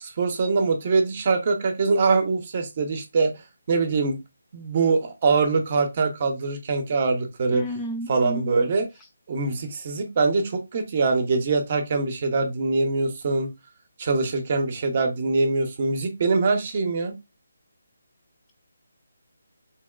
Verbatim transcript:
spor salonunda motive edici şarkı yok. Herkesin ah uf sesleri işte ne bileyim bu ağırlık halter kaldırırken ki Hı ağırlıkları hı. falan böyle. O müziksizlik bence çok kötü yani. Gece yatarken bir şeyler dinleyemiyorsun. Çalışırken bir şeyler dinleyemiyorsun. Müzik benim her şeyim ya.